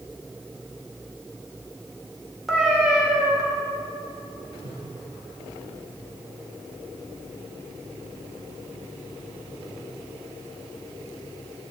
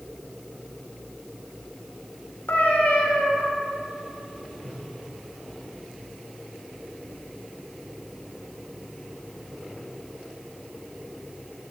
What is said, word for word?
(no speech)